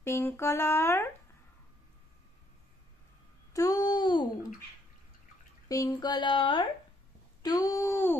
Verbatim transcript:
Pink color. Two. Pink color. Two.